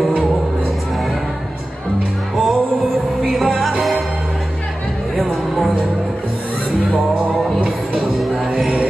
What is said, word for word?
all the time. Oh, fever in the morning, fever all through the night.